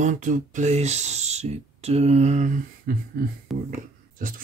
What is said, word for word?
want to place it uh, just